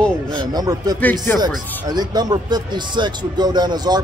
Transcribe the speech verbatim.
Oh, yeah, number fifty-six. Big difference. I think number fifty-six would go down as our